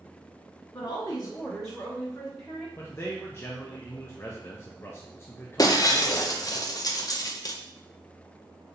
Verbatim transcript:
But all these orders were only for the period. But they were generally English residents of Brussels who had come to colonize the city.